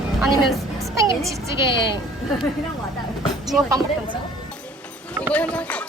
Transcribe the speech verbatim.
아니면 스팸김치찌개 주먹밥 먹던지. 이거 현장